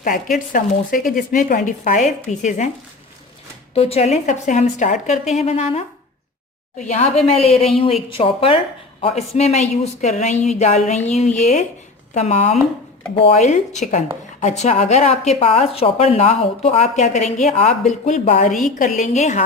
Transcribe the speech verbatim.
Packet समोसे के जिसमें पच्चीस पीसेस हैं। तो चलें सबसे हम स्टार्ट करते हैं बनाना। तो यहाँ पे मैं ले रही हूँ एक चॉपर और इसमें मैं यूज़ कर रही हूँ डाल रही हूँ ये तमाम बॉयल चिकन। अच्छा, अगर आपके पास चॉपर ना हो तो आप क्या करेंगे, आप बिल्कुल बारीक कर लेंगे